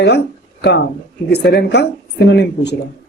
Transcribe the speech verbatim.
काम, क्योंकि सेलेन का सिनोनिम पूछ रहा है।